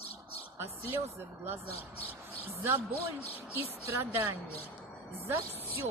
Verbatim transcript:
а слезы в глазах за боль и страдания, за все.